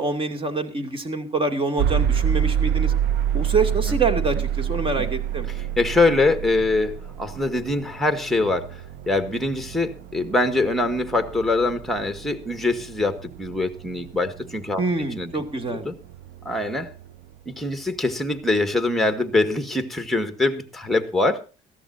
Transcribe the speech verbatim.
olmayan insanların ilgisinin bu kadar yoğun olacağını düşünmemiş miydiniz? O süreç nasıl ilerledi açıkçası onu merak ettim. Ya, şöyle, eee, aslında dediğin her şey var. Ya, birincisi, eee, bence önemli faktörlerden bir tanesi ücretsiz yaptık biz bu etkinliği ilk başta çünkü hafta Hımm, içine denk çok güzel. geliyordu. Aynen. ikincisi kesinlikle yaşadığım yerde belli ki Türkçe müziklere bir talep var.